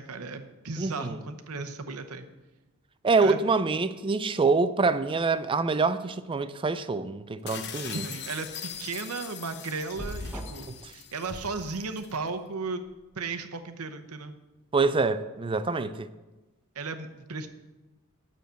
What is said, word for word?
cara. É bizarro Uhum. quanta presença essa mulher tem. É, É, ultimamente, em show, pra mim, ela é a melhor artista ultimamente que faz show. Não tem pra onde fugir. sim, ela é pequena, magrela e, tipo, ela sozinha no palco preenche o palco inteiro, entendeu? Pois é, exatamente. Ela é